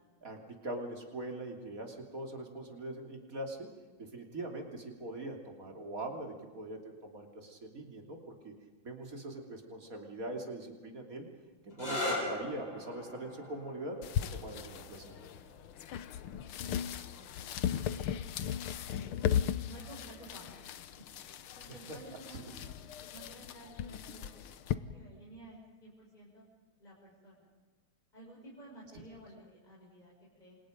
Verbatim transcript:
aplicado en escuela y que hacen todas esas responsabilidades en clase, definitivamente sí podrían tomar, o habla de que podrían tomar clases en línea, ¿no? Porque vemos esas responsabilidades, esa disciplina en él, que no le gustaría, a pesar de estar en su comunidad, tomar una clase. ¿Algún tipo de materia o habilidad que cree